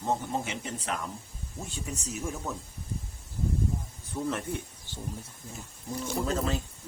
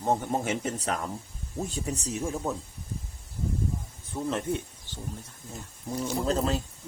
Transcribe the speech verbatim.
มองมองเห็นเป็นสามอุ้ยจะเป็นสี่ด้วยแล้วบนซูมหน่อยพี่ซูมเลยจ้ะมือมือทำไม